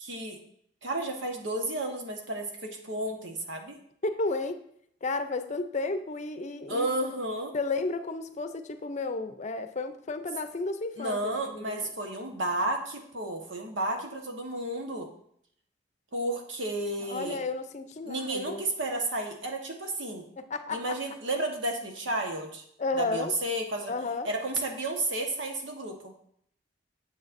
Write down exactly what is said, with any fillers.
que, cara, já faz doze anos, mas parece que foi tipo ontem, sabe? Eu, hein? Cara, faz tanto tempo e, e, e Aham. você lembra como se fosse, tipo, meu, é, foi um, foi um pedacinho da sua infância, Não, assim, mas né? foi um baque, pô, foi um baque pra todo mundo, Olha, eu não porque senti ninguém nunca nada. espera sair. Era tipo assim, imagina, lembra do Destiny Child, da Aham, Beyoncé? Com as- aham. Era como se a Beyoncé saísse do grupo.